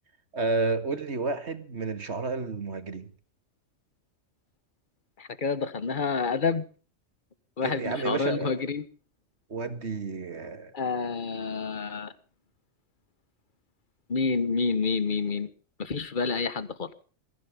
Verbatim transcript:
آه قول لي واحد من الشعراء المهاجرين. احنا كده دخلناها أدب. واحد يا من عم يا الشعراء باشا، المهاجرين. ودي آه آه... مين مين مين مين مين مفيش في بالي أي حد خالص.